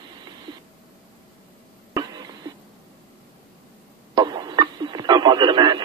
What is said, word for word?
Up onto the mat.